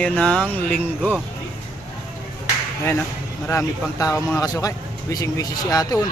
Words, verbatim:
ng linggo. Ayan, oh, marami pang tao mga kasukay. Bising-busy si ate.